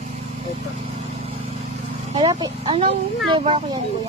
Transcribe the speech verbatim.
Ito. Harap, anong flavor ko yan, kuya?